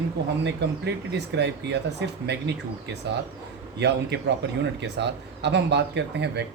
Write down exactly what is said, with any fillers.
इनको हमने completely describe किया था सिर्फ मैग्नीट्यूड के साथ या उनके प्रॉपर यूनिट के साथ। अब हम बात करते हैं वेक्टर